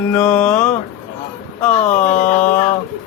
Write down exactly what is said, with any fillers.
No. Oh.